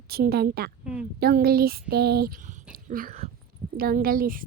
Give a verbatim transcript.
వచ్చిందంట. దొంగలిస్తే దొంగలిస్తే